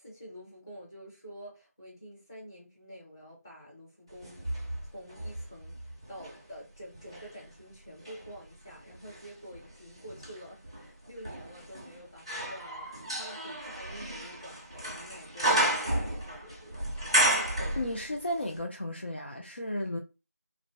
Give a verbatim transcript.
次去卢浮宫，我就说我一定三年之内我要把卢浮宫从一层到的整整个展厅全部逛一下，然后结果已经过去了六年了都没有把它逛完。你是在哪个城市呀？是伦